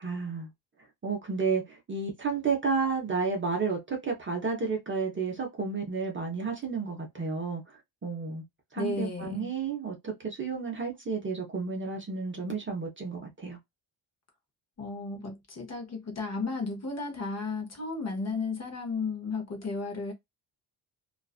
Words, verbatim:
아. 어 근데 이 상대가 나의 말을 어떻게 받아들일까에 대해서 고민을 많이 하시는 것 같아요. 어 네. 상대방이 어떻게 수용을 할지에 대해서 고민을 하시는 점이 참 멋진 것 같아요. 어 멋지다기보다 아마 누구나 다 처음 만나는 사람하고 대화를